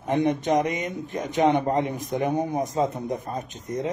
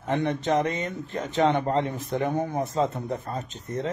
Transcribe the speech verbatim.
النجارين كان أبو علي مستلمهم وصلتهم دفعات كثيرة.